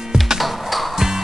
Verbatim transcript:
(no speech)